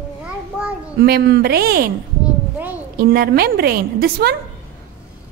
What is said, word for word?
Body. Membrane. Membrane. Inner membrane. This one?